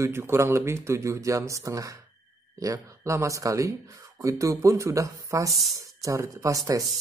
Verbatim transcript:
tujuh, kurang lebih tujuh jam setengah. Ya, lama sekali. Itu pun sudah fast charge, fast test.